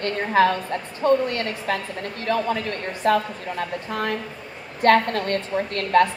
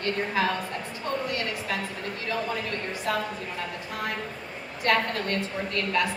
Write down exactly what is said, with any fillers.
in your house. That's totally inexpensive, and if you don't want to do it yourself because you don't have the time, definitely it's worth the investment.